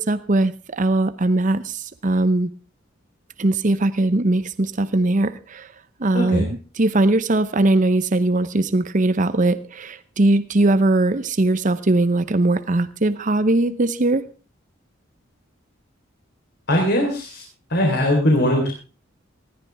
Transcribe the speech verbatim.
up with L M S um, and see if I could make some stuff in there. Um, okay. Do you find yourself, and I know you said you want to do some creative outlet, do you, do you ever see yourself doing like a more active hobby this year? I guess I have been wanting to